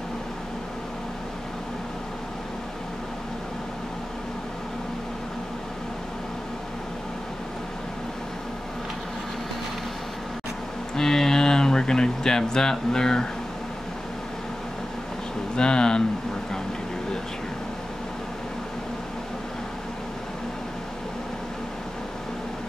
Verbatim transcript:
And we're gonna dab that there. So then we're going to do this here.